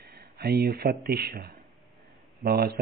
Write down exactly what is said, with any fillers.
an yufattisha bahwa